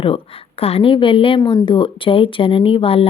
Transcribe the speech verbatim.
కానీ వెళ్లే ముందు జై జనని వాళ్ళ